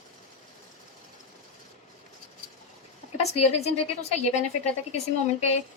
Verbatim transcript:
आपके पास clear reason रहती है तो उसका ये बेनिफिट रहता है कि किसी मोमेंट पे